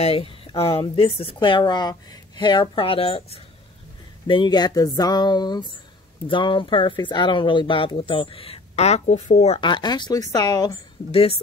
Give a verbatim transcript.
Um, this is Clairol hair products. Then you got the Zones, Zone Perfects. I don't really bother with those. Aquaphor. I actually saw this